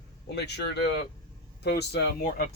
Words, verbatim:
we'll make sure to post uh, more updates.